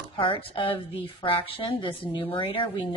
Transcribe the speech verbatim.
part of the fraction, this numerator, we know